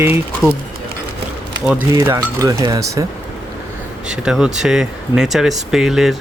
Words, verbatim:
এই খুব অধীর আগ্রহে আছে, সেটা হচ্ছে নেচার স্পেলের